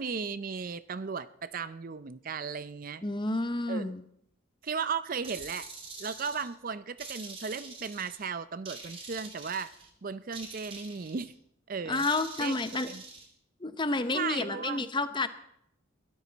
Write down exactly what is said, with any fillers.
มีมีตำรวจประจำอยู่เหมือนกันอะไรเงี้ยอืเออมคิดว่าอ้อเคยเห็นแหละแล้วก็บางคนก็จะเป็นเขาเรียกเป็นมาแชลตำรวจบนเครื่องแต่ว่าบนเครื่องเจ้ไม่มีเอออ้าวเจ้ทำไมมันทำไมไม่ใช่มีอะมันไม่เพราะว่ามีเท่ากัน